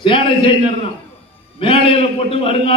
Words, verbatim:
சேரை செய்திடலாம், மேடையில போட்டு வருங்க